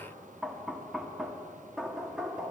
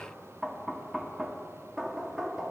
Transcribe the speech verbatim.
(no speech)